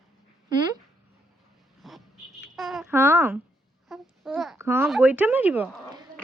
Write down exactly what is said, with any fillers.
हम्म हाँ हाँ गोईठा मारिबो।